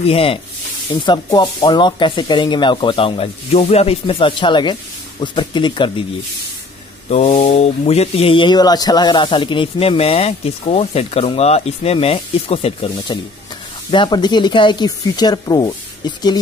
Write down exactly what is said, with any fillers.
भी हैं, इन सबको आप अनलॉक कैसे करेंगे मैं आपको बताऊंगा। जो भी आप इसमें से अच्छा लगे उस पर क्लिक कर दीजिए। तो मुझे तो यही यही वाला अच्छा लग रहा था, लेकिन इसमें मैं किसको सेट करूंगा, इसमें मैं इसको सेट करूंगा। चलिए यहाँ पर देखिए लिखा है कि फीचर प्रो, इसके लिए